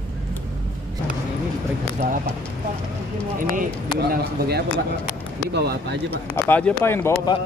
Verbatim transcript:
Ini diperiksa apa? Ini diundang sebagai apa, Pak? Ini bawa apa aja, Pak? Apa aja, Pak, yang bawa, Pak?